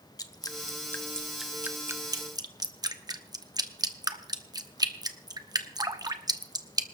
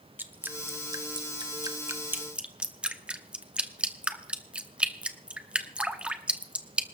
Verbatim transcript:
(no speech)